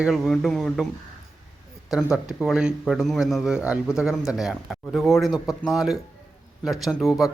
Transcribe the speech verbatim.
ആളുകൾ വീണ്ടും വീണ്ടും ഇത്തരം തട്ടിപ്പുകളിൽ പെടുന്നു എന്നത് അത്ഭുതകരം തന്നെയാണ്. ഒരു കോടി മുപ്പത്തിനാല് ലക്ഷം രൂപ